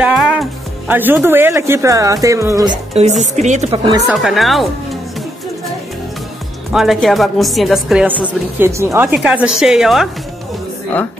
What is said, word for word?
Já ajudo ele aqui pra ter uns, uns inscritos pra começar o canal. Olha aqui a baguncinha das crianças, os brinquedinhos. Ó que casa cheia, ó. Ó.